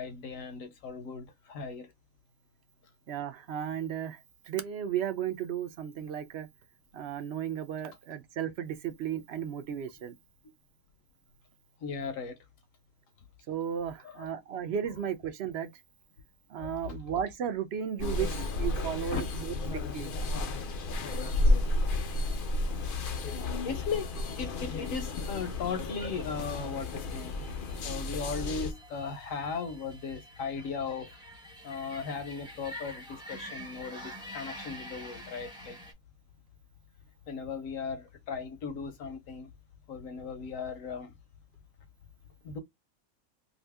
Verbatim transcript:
right day and it's all good fire. Yeah, and uh, today we are going to do something like uh, uh, knowing about uh, self-discipline and motivation. Yeah, right. So uh, uh, here is my question: that uh, what's a routine you wish you followed more strictly? It's like it, it, it is uh, totally uh, what is name. Uh, we always uh, have uh, this idea of uh, having a proper discussion or a dis- connection with the world, right? Like whenever we are trying to do something or whenever we are um,